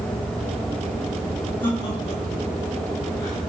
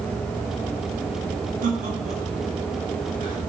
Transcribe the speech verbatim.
(no speech)